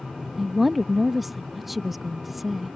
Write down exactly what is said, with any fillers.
I wondered nervously what she was going to say.